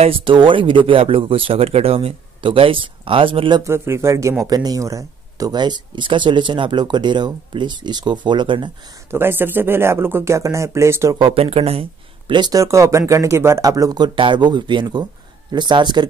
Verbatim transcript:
Guys तो और एक वीडियो पे आप लोगों को स्वागत करता हूँ मैं। तो गाइस आज मतलब फ्री फायर गेम ओपन नहीं हो रहा है, तो गाइस इसका सोल्यूशन आप लोगों को दे रहा हूँ, प्लीज इसको फॉलो करना। तो गाइस सबसे पहले आप लोगों को क्या करना है, प्ले स्टोर को ओपन करना है। प्ले स्टोर को ओपन करने के बाद आप लोगों को टर्बो वीपीएन को मतलब सर्च करके